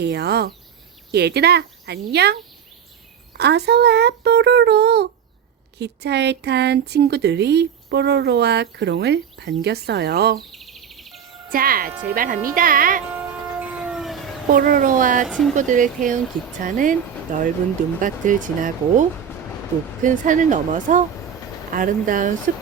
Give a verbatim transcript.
해요. 얘들아, 안녕? 어서와, 뽀로로. 기차에 탄 친구들이 뽀로로와 크롱을 반겼어요. 자, 출발합니다. 뽀로로와 친구들을 태운 기차는 넓은 눈밭을 지나고 높은 산을 넘어서 아름다운 숲